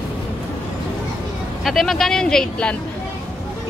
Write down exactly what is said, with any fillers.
Ate, magkano yung jade plant?